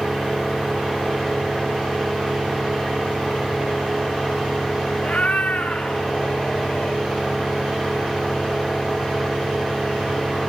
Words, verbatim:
(no speech)